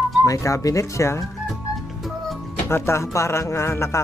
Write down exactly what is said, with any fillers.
May cabinet siya. At uh, parang uh, naka